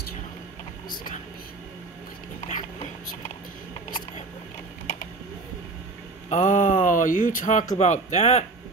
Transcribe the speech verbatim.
It's gonna be like in back rooms. Oh, you talk about that?